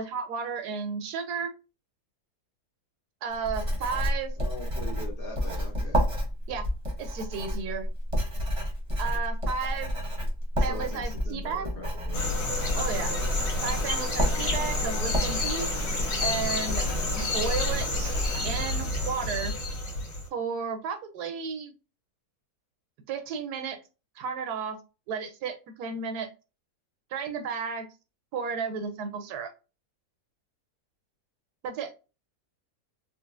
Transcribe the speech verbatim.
hot water and sugar. Uh, five. Oh, we do it that way. Okay. Yeah, it's just easier. Uh, five family-sized tea bags. Oh yeah, five family-sized tea bags of Lipton tea, and boil it in water for probably fifteen minutes. Turn it off. Let it sit for ten minutes. Drain the bags. Pour it over the simple syrup. That's it.